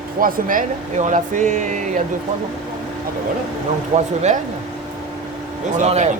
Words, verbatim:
trois semaines et on l'a fait il y a deux trois jours. Ah ben voilà. Donc trois semaines, oui, on l'enlève.